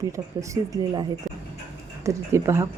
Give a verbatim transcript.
पीठ आपलं शिजलेलं आहे. तर इथे पहा